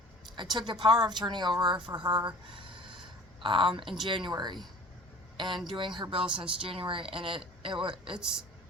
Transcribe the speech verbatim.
I took the power of attorney over for her um, in January, and doing her bill since January, and it, it it's